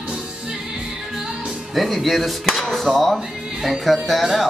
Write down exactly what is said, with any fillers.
Then you get a skill saw and cut that out.